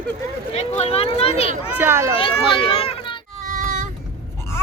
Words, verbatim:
ચાલો